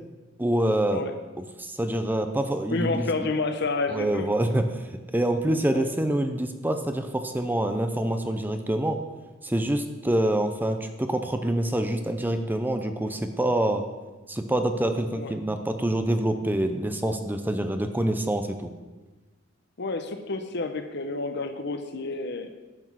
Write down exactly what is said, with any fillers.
Ou, euh, Ouais. c'est-à-dire, euh, pas, for- Où ils ils vont disent, faire du massage et ouais, tout. voilà. Et en plus, il y a des scènes où ils disent pas, c'est-à-dire forcément hein, l'information directement. C'est juste, euh, enfin, tu peux comprendre le message juste indirectement. Du coup, c'est pas, c'est pas adapté à quelqu'un qui Ouais. n'a pas toujours développé l'essence de, c'est-à-dire de connaissances et tout. Ouais, surtout aussi avec euh, le langage grossier.